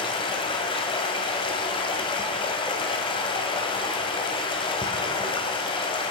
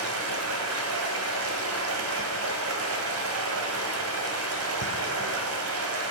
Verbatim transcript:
(no speech)